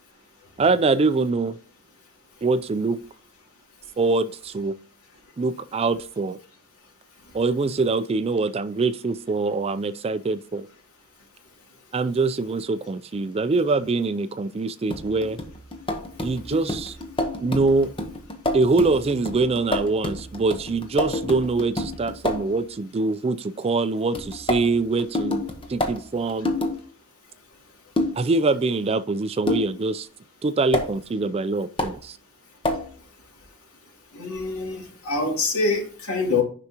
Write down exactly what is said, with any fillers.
And I don't even know what to look forward to, look out for, or even say that, okay, you know what, I'm grateful for or I'm excited for. I'm just even so confused. Have you ever been in a confused state where you just know a whole lot of things is going on at once, but you just don't know where to start from, or what to do, who to call, what to say, where to pick it from? Have you ever been in that position where you're just totally confused about a lot of things? Mm, I would say kind of.